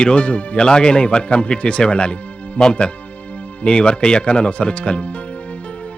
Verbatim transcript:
ఈరోజు ఎలాగైనా ఈ వర్క్ కంప్లీట్ చేసే వెళ్ళాలి. మమత, నీ వర్క్ అయ్యాక నన్ను ఒకసారి వచ్చి కలు.